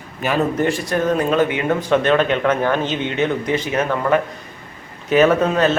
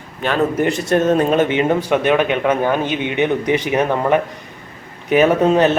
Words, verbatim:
ഞാൻ ഉദ്ദേശിച്ചത് നിങ്ങൾ വീണ്ടും ശ്രദ്ധയോടെ കേൾക്കണം. ഞാൻ ഈ വീഡിയോയിൽ ഉദ്ദേശിക്കുന്നത് നമ്മളെ കേരളത്തിൽ നിന്നെല്ലാം